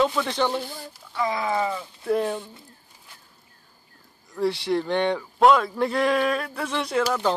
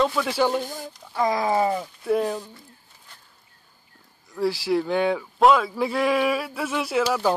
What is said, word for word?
Don't put this y'all look like. Ah, damn. This shit, man. Fuck, nigga. This is shit I don't.